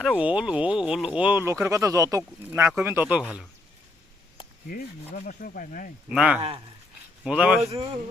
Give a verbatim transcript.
আরে ও ও ও লোকের কথা যত না কইবেন তত ভালো। না মোজা